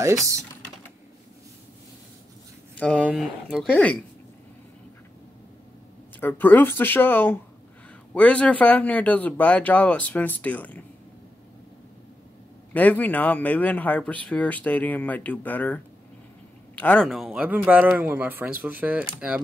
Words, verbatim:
Nice. Um, okay. It proves to show. Wizard Fafnir does a bad job at spin stealing. Maybe not. Maybe in Hypersphere Stadium might do better. I don't know. I've been battling with my friends with it. And I've